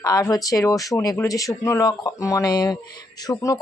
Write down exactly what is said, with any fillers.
আর হচ্ছে রসুন, এগুলো যে শুকনো মানে শুকনো